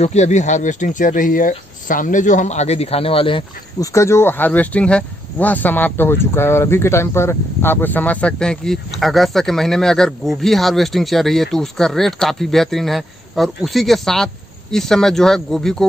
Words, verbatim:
क्योंकि अभी हार्वेस्टिंग चल रही है। सामने जो हम आगे दिखाने वाले हैं उसका जो हार्वेस्टिंग है वह समाप्त तो हो चुका है और अभी के टाइम पर आप समझ सकते हैं कि अगस्त के महीने में अगर गोभी हार्वेस्टिंग चल रही है तो उसका रेट काफ़ी बेहतरीन है। और उसी के साथ इस समय जो है गोभी को